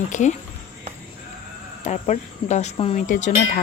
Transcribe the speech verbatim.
মেখে তারপর দশ পনেরো মিনিটের জন্য ঢাকা